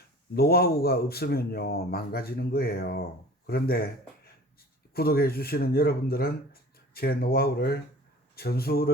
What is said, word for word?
노하우가 없으면요 망가지는 거예요. 그런데 구독해 주시는 여러분들은 제 노하우를 전수를